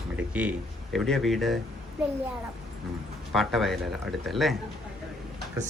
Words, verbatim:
മിടുക്കി. എവിടെയാ വീട്? പാട്ടവയല അടുത്തല്ലേ?